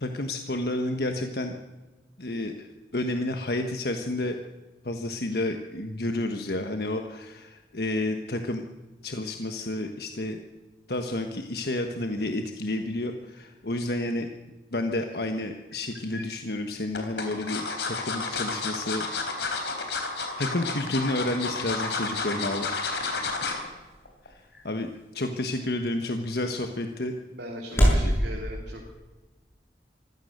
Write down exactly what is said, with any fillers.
takım sporlarının gerçekten e, önemini hayat içerisinde fazlasıyla görüyoruz ya. Hani o e, takım çalışması işte daha sonraki iş hayatını bile etkileyebiliyor. O yüzden yani ben de aynı şekilde düşünüyorum seninle. Hani böyle bir takım çalışması, takım kültürünü öğrenmesi lazım çocukların abi. Abi çok teşekkür ederim. Çok güzel sohbetti. Ben de çok teşekkür ederim. Çok